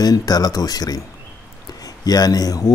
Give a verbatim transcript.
من ثلاثة وعشرين، يعني هو